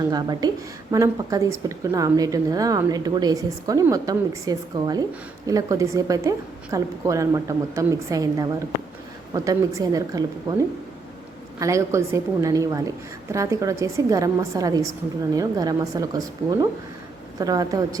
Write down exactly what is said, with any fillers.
కాబట్టి మనం పక్క తీసి పెట్టుకున్న ఆమ్లెట్ ఉంది కదా, ఆమ్లెట్ కూడా వేసేసుకొని మొత్తం మిక్స్ చేసుకోవాలి. ఇలా కొద్దిసేపు అయితే కలుపుకోవాలన్నమాట. మొత్తం మిక్స్ అయ్యేంత వరకు మొత్తం మిక్స్ అయిన వరకు కలుపుకొని అలాగే కొద్దిసేపు ఉండనివ్వాలి. తర్వాత ఇక్కడ వచ్చేసి గరం మసాలా తీసుకుంటున్నాను నేను. గరం మసాలా ఒక స్పూను, తర్వాత వచ్చేసి